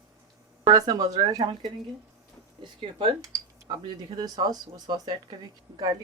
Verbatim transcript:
थोड़ा सा मोज़रेला शामिल करेंगे इसके ऊपर। आप मुझे दिखा दो सॉस, वो सॉस ऐड करेंगे। गार्लिक